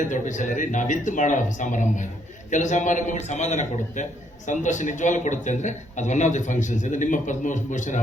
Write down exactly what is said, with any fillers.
ದೊಡ್ಡ ವಿಷಯ ನಾವಿದ್ದು ಮಾಡೋ ಸಮಾರಂಭ ಇದು. ಕೆಲವು ಸಮಾರಂಭಗಳು ಸಮಾಧಾನ ಕೊಡುತ್ತೆ, ಸಂತೋಷ ನಿಜವಾಗ್ಲೂ ಕೊಡುತ್ತೆ ಅಂದ್ರೆ ಅದು ಒನ್ ಆಫ್ ದಿ ಫಂಕ್ಷನ್ಸ್. ಇದು ನಿಮ್ಮ ಪದ್ಮಭೂಷಣ